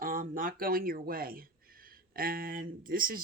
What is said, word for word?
um, not going your way. And this is